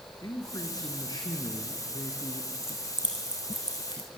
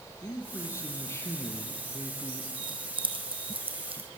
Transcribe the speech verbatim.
Increase in machinery, vehicles,